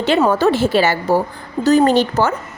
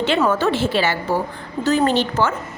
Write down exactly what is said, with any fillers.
মিনিটের মতো ঢেকে রাখবো। দুই মিনিট পর